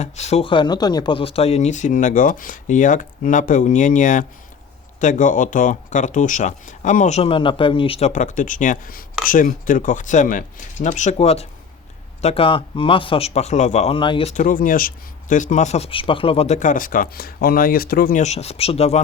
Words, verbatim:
suche, no to nie pozostaje nic innego jak napełnienie tego oto kartusza. A możemy napełnić to praktycznie czym tylko chcemy. Na przykład taka masa szpachlowa, ona jest również, to jest masa szpachlowa dekarska, ona jest również sprzedawana